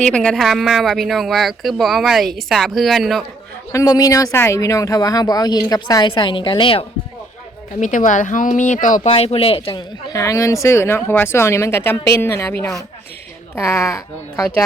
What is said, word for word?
ที่เพิ่นก็ถามมาว่าพี่น้องว่าคือบ่เอาไว้สาเพื่อนเนาะมันบ่มีแนวใส่พี่น้องถ้าว่าเฮาบ่เอาหินกับทรายใส่นี่ก็แล้วก็มีแต่ว่าเฮามีต่อไปพุ่นแหละจังหาเงินซื้อเนาะเพราะว่าช่วงนี้มันก็จำเป็นนะนะพี่น้องก็เข้าใจ